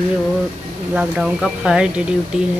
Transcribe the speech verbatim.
ये वो लॉकडाउन का फर्स्ट ड्यूटी है।